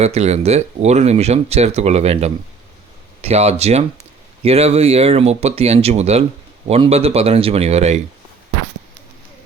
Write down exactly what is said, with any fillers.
நேரத்திலிருந்து ஒரு நிமிஷம் சேர்த்து கொள்ள வேண்டும். தியாஜ்யம் இரவு ஏழு முப்பத்தி அஞ்சு முதல் ஒன்பது பதினஞ்சு மணி வரை.